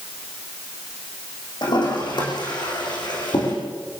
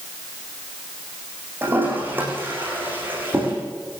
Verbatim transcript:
(no speech)